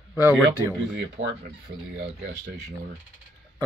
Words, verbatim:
Well, the we're up dealing would be with the apartment for the uh, gas station owner.